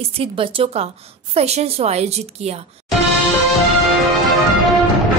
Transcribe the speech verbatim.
स्थित बच्चों का फैशन शो आयोजित किया।